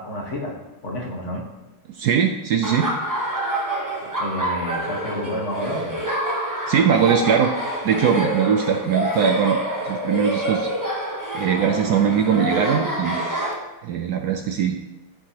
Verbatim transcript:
una gira por México también. Sí, sí, sí, sí. Sí, Magodes, claro. De hecho, me gusta, me gusta, bueno, los primeros discos, eh, gracias a un amigo me llegaron y eh, la verdad es que sí,